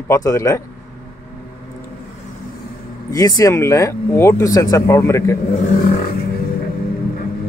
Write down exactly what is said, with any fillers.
பார்த்ததில்லை. இசிஎம்ல ஓ two sensor problem இருக்கு.